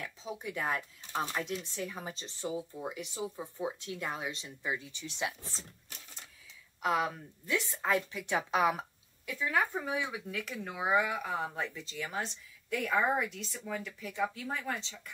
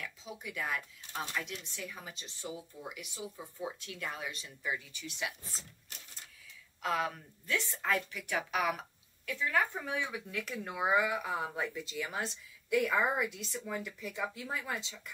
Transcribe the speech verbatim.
At Polka Dot, um, I didn't say how much it sold for. It sold for fourteen dollars and thirty-two cents. Um, this I picked up. Um, if you're not familiar with Nick and Nora, um, like pajamas, they are a decent one to pick up. You might want to check